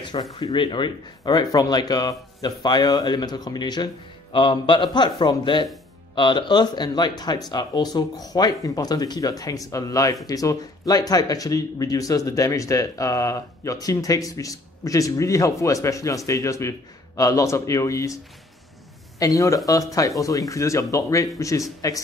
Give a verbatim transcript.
extra crit rate, alright, alright, from like uh, the fire elemental combination. Um, but apart from that, uh, the earth and light types are also quite important to keep your tanks alive. Okay, so light type actually reduces the damage that uh, your team takes, which which is really helpful, especially on stages with uh, lots of A O Es. And you know, the earth type also increases your block rate, which is excellent